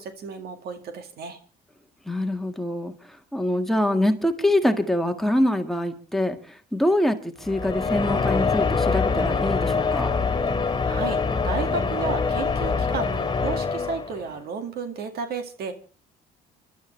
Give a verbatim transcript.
説明もポイントですね。なるほど。あの、じゃあ、ネット記事だけでわからない場合って、どうやって追加で専門家について調べたらいいでしょうか？はい、大学や研究機関の公式サイトや論文データベースで